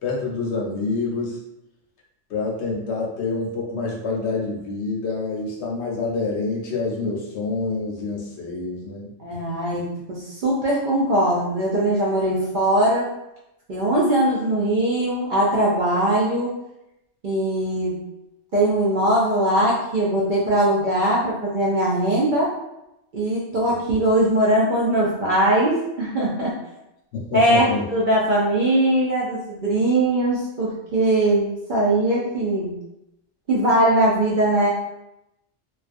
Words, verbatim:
perto dos amigos, para tentar ter um pouco mais de qualidade de vida e estar mais aderente aos meus sonhos e anseios, né? É, ai, eu super concordo. Eu também já morei fora, fiquei onze anos no Rio, a trabalho, e tenho um imóvel lá que eu botei para alugar, para fazer a minha renda, e estou aqui hoje morando com os meus pais, perto da família, dos sobrinhos, porque isso aí é que, que vale na vida, né?